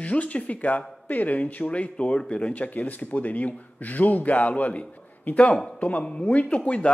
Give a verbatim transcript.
justificar perante o leitor, perante aqueles que poderiam julgá-lo ali. Então, toma muito cuidado